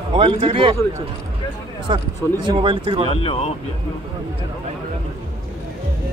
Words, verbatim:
Mobile check करिए sir, Soni ji mobile check करो।